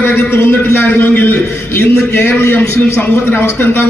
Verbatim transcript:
രംഗത്ത് വന്നിട്ടില്ലായിരുന്നുവെങ്കിൽ ഇന്ന് കേരളീയ മുസ്ലിം സമൂഹത്തിന്റെ അവസ്ഥ എന്താ?